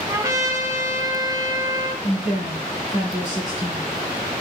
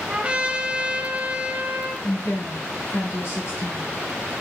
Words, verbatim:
Infinity, ten through sixteen.